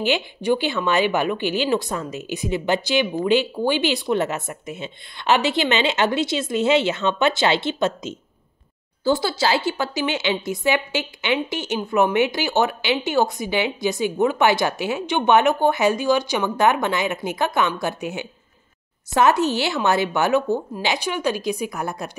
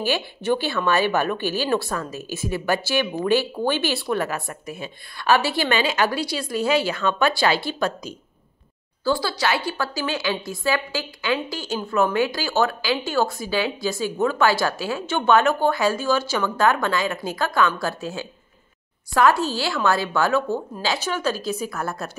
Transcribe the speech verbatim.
जो कि हमारे बालों के लिए नुकसानदेह, इसलिए बच्चे बूढ़े कोई भी इसको लगा सकते हैं। अब देखिए मैंने अगली चीज ली है यहाँ पर चाय की पत्ती। दोस्तों चाय की पत्ती में एंटीसेप्टिक, एंटी इन्फ्लेमेटरी और एंटीऑक्सीडेंट जैसे गुण पाए जाते हैं जो बालों को हेल्दी और चमकदार बनाए रखने का काम करते हैं। साथ ही ये हमारे बालों को नेचुरल तरीके से काला करते हैं।